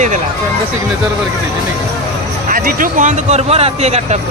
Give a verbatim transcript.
आज बंद कर रात एगारटा।